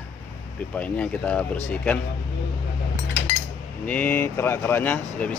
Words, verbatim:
Pipa ini yang kita bersihkan. Ini kerak-keraknya sudah bisa